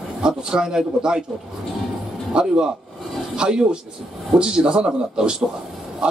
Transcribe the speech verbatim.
あと使えないとこ大腸とか、あるいは肺葉牛ですよ、お乳出さなくなった牛とか。